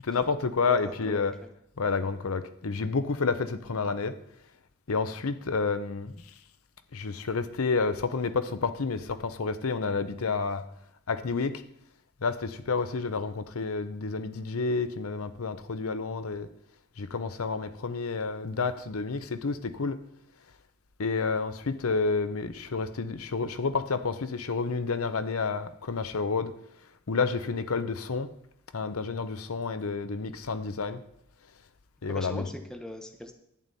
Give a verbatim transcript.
C'était n'importe quoi. Et puis, euh, ouais, la grande coloc. Et j'ai beaucoup fait la fête cette première année. Et ensuite, euh, je suis resté. Euh, certains de mes potes sont partis, mais certains sont restés. On a habité à Hackneywick. Là, c'était super aussi. J'avais rencontré des amis D J qui m'avaient un peu introduit à Londres. Et j'ai commencé à avoir mes premières euh, dates de mix et tout. C'était cool. Et euh, ensuite, euh, mais je, suis resté, je, suis re, je suis reparti un peu en Suisse et je suis revenu une dernière année à Commercial Road, où là, j'ai fait une école de son, hein, d'ingénieur du son et de, de mix sound design. Et voilà, c'est quel, quel